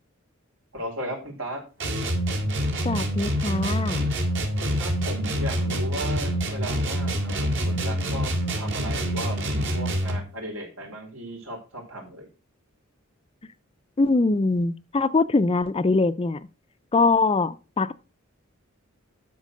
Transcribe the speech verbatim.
ฮัลโหลสวัสดีครับคุณตั๊กสวัสดีค่ะคุณตั๊กผมอยากรู้ว่าเวลาว่างครับคุณตั๊กชอบทำอะไรหรือว่ามีพวกงานอดิเรกอะไรบ้างที่ชอบชอบทำเลยอืมถ้าพูดถึงงานอดิเรกเนี่ยก็ตัก